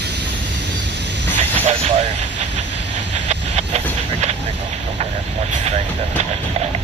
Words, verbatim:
That's fire.